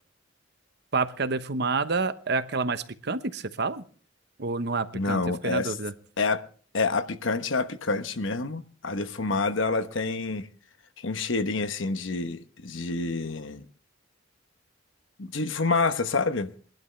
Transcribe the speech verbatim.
Páprica defumada é aquela mais picante que você fala? Ou não é a picante? Eu Não, fiquei é, na dúvida. é, a, é a picante é a picante mesmo. A defumada, ela tem um cheirinho assim de, de, de fumaça, sabe?